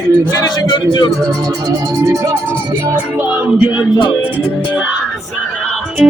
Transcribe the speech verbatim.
Yükselişi görüyorum.